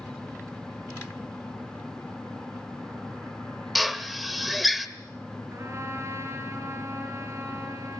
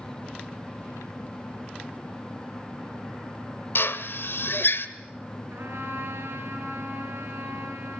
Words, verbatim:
(no speech)